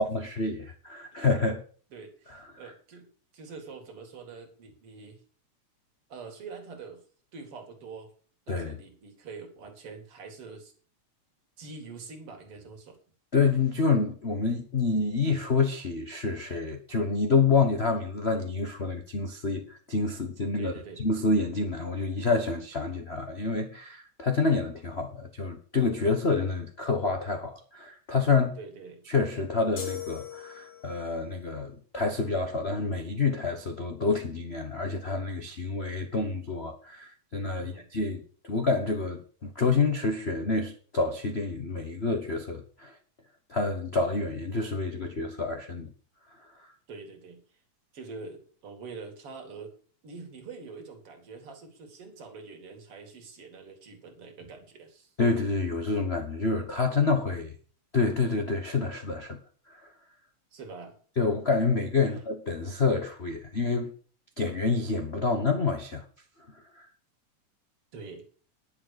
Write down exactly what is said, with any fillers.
光的视野。对，呃，就就是说怎么说呢？你你呃，虽然他的对话不多，但是对。你你可以完全还是记忆犹新吧，应该这么说。对，就是我们，你一说起是谁，就是你都忘记他名字，但你一说那个金丝金丝就那个对对对。金丝眼镜男，我就一下想想起他，因为他真的演的挺好的，就是这个角色真的刻画太好了。他虽然对对确实他的那个呃那个台词比较少，但是每一句台词都都挺经典的，而且他的那个行为动作，真的演技，我感觉这个周星驰选那早期电影每一个角色。他找的演员就是为这个角色而生的。对对对，就是呃为了他而你你会有一种感觉，他是不是先找了演员才去写那个剧本那个感觉？对对对，有这种感觉，就是他真的会，对对对对，是的，是的，是的。是吧？对，我感觉每个人都在本色出演，因为演员演不到那么像。对，